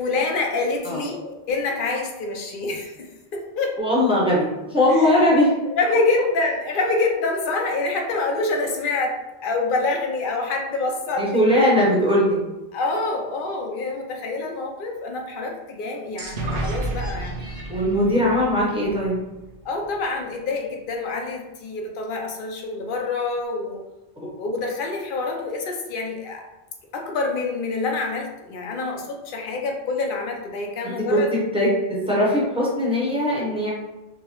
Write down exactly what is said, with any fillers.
فلانة قالت لي اه إنك عايز تمشيه. والله غبي، والله غبي. غبي جدا، غبي جدا صح، يعني حتى ما قالوش أنا سمعت أو بلغني أو حد وصل دي لي. فلانة بتقول لي. اه اه يعني متخيلة الموقف، أنا اتحركت جامد يعني خلاص بقى يعني. والمدير عمل معاكي ايه طيب؟ اه طبعا اتضايق جدا وقال لي انتي بتطلعي اسرار الشغل بره و... ودخلني في حوارات وقصص يعني اكبر من من اللي انا عملته، يعني انا ما اقصدش حاجه بكل اللي عملته ده، هي كان انت كنت مجرد. بت- بتتصرفي بحسن نية ان